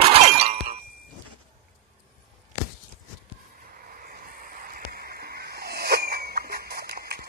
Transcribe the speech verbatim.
(no speech)